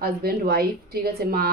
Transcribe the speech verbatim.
husband wife, ঠিক আছে, মা